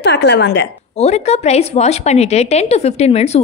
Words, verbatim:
பார்க்கலாம் வாங்க. ஒரு கப் ரைஸ் வாஷ் பண்ணிட்டு டென் டு ஃபிஃப்டீன் மினிட்ஸ்